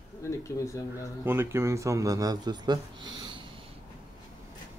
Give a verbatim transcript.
o'n ikki ming so'mdan. o'n ikki ming so'mdan aziz do'stlar.